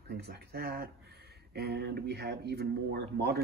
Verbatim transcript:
things like that. And we have even more modern